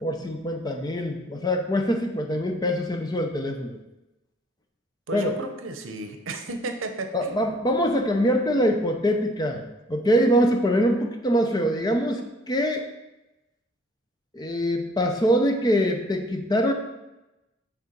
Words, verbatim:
por cincuenta mil. O sea, cuesta cincuenta mil pesos el uso del teléfono. Pues bueno, yo creo que sí. va, va, vamos a cambiarte la hipotética, ¿ok? Vamos a ponerlo un poquito más feo. Digamos que eh, pasó de que te quitaron